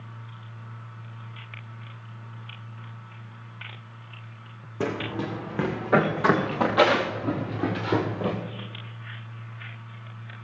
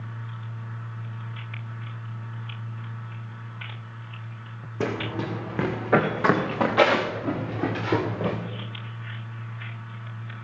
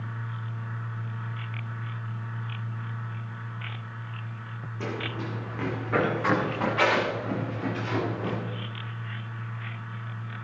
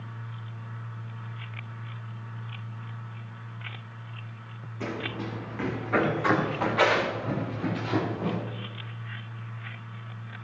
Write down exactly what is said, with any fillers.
(no speech)